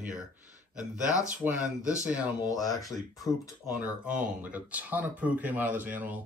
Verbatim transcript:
here. And that's when this animal actually pooped on her own. Like a ton of poo came out of this animal.